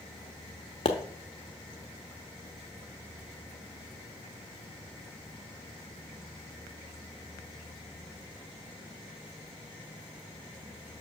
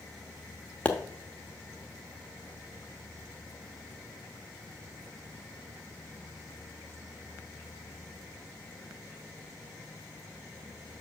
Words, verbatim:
(no speech)